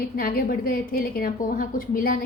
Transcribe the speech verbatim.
इतने आगे बढ़ गए थे लेकिन आपको वहाँ कुछ मिला नहीं।